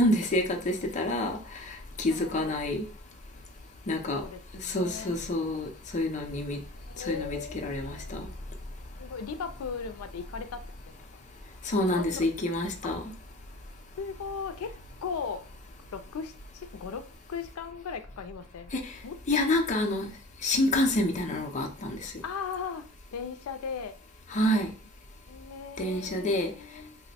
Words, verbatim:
で生活してたら気づかないなんかそうそうそうそういうのにみそういうの見つけられました。すごいリバプールまで行かれたってそうなんです、行きました。すごい結構ろく、ご、ろくじかんぐらいかかりません？えいやなんかあの新幹線みたいなのがあったんですよ。ああ電車ではい電車で